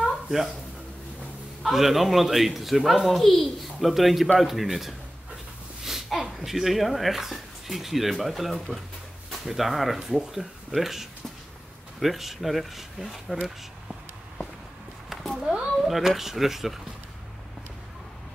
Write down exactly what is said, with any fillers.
Ja. Ze zijn allemaal aan het eten. Ze hebben allemaal... Loopt er eentje buiten nu net. Echt? Ik zie er, ja, echt. Ik zie, ik zie er een buiten lopen. Met de haren gevlochten. Rechts. Rechts, naar rechts. Ja, naar rechts. Hallo? Naar rechts, rustig.